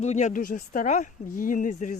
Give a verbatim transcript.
Яблуня дуже стара, її не зрізали.